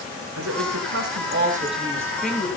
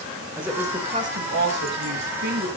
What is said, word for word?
Also it's accustomed also to use finger